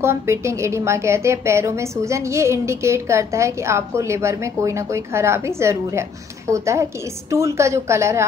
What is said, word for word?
को हम pitting oedema कहते हैं, पैरों में सूजन। ये इंडिकेट करता है कि आपको लिवर में कोई ना कोई खराबी ज़रूर है। होता है कि स्टूल का जो कलर है